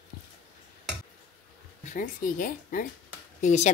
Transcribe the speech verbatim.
friends ಹೀಗೆ ನೋಡಿ ಹೀಗೆ